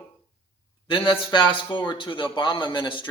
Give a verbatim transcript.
then let's fast forward to the Obama administration.